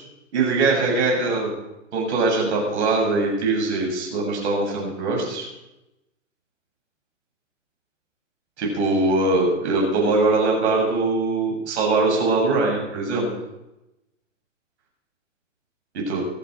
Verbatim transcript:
E de guerra a guerra, com toda a gente à porrada e tiros e isso, lembras-te de algum filme que gostes? Tipo, uh, eu estou-me agora a lembrar do Salvar o Soldado Ryan, por exemplo. E tu?